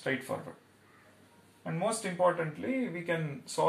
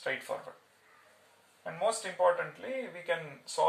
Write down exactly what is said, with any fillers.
straightforward. And most importantly, we can solve